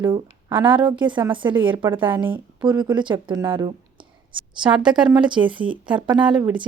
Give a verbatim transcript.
అనారోగ్య సమస్యలు ఏర్పడతాయని పూర్వీకులు చెప్తున్నారు. శ్రాద్ధకర్మలు చేసి తర్పణాలు విడిచి